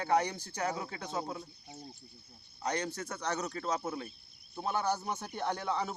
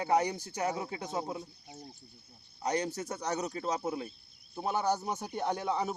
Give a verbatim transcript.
I am सीचे agro किटच वापरलं? I am सीचंच agro kit वापरलंय. तुम्हाला राजमासाठी आलेला अनुभव